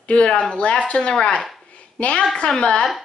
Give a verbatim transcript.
Do it on the left and the right. Now come up